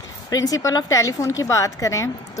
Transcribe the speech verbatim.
principle of telephone की बात करें